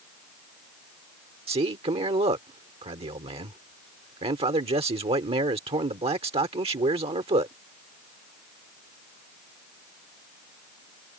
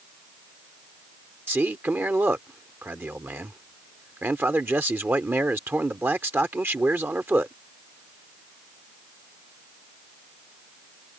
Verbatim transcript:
"See, come here and look," cried the old man. "Grandfather Jesse's white mare has torn the black stocking she wears on her foot."